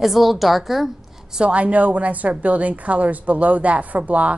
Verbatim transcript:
is a little darker. So I know when I start building colors below that for block,